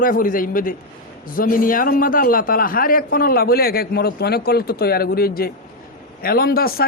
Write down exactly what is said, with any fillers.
ফুরি যাই বেদে জমিন ইয়ার মাদা আল্লাহ তাআলা হার এক কোন লাভলে এক এক মরত অনেক কল তো তৈরি করি যে এলম দাস